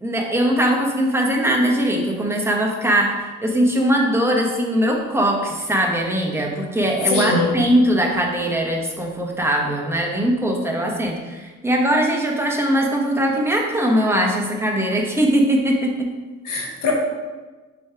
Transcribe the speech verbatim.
né, eu não tava conseguindo fazer nada direito. Eu começava a ficar. Eu sentia uma dor assim no meu cóccix, sabe, amiga? Porque é- o Sim. assento da cadeira era desconfortável, não era nem o encosto, era o assento. E agora, gente, eu tô achando mais confortável que minha cama, eu acho, essa cadeira aqui.